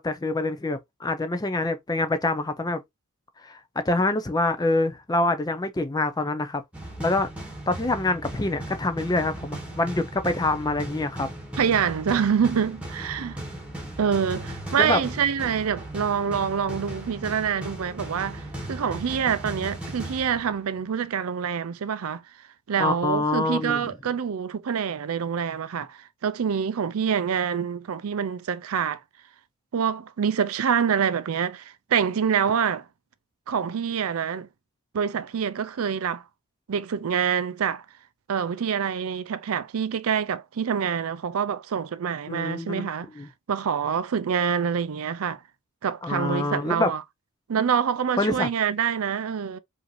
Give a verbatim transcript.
แต่คือประเด็นคือแบบอาจจะไม่ใช่งานแบบเป็นงานประจำอะครับทำให้แบบอาจจะทำให้รู้สึกว่าเออเราอาจจะยังไม่เก่งมากตอนนั้นนะครับแล้วก็ตอนที่ทำงานกับพี่เนี่ยก็ทำไปเรื่อยครับผมวันหยุดก็ไปทำอะไรเงี้ยครับขยันจัง เออไม่ใช่อะไรแบบลองลองลองดูพิจารณาดูไหมแบบว่าคือของพี่อะตอนเนี้ยคือพี่อะทำเป็นผู้จัดการโรงแรมใช่ป่ะคะแล้อ๋วคือพี่อก็ก็ดูทุกแผนกในโรงแรมอะค่ะแล้วทีนี้ของพี่อะงานของพี่มันจะขาดพวกรีเซพชันอะไรแบบเนี้ยแต่จริงๆแล้วอะของพี่อะนะบริษัทพี่อะก็เคยรับเด็กฝึกงานจากเอ่อวิทยาลัยในแถบๆที่ใกล้ๆกับที่ทำงานนะเขาก็แบบส่งจดหมายอืมาใช่ไหมคะ มมาขอฝึกงานอะไรอย่างเงี้ยค่ะกับอ๋อทางบริษัทเราแล้วแบบอ่ะแล้วน้องเขาก็มาช่วยบริษัท งานได้นะเออ